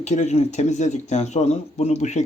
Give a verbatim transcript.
Kirecini temizledikten sonra bunu bu şekilde